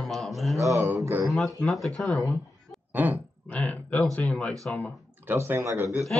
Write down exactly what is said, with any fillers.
About, man. Oh, okay. Not not the current one. Hmm. Man, that don't seem like summer. That don't seem like a good. Damn,